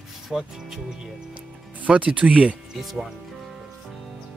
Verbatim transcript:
forty-two here. forty-two here. This one.